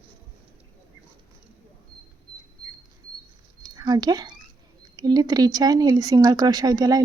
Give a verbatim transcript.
ಹಾಗೆ ಇಲ್ಲಿ three chain, ಇಲ್ಲಿ ಸಿಂಗಲ್ ಕ್ರೋಶಾ ಇದೆಯಲ್ಲ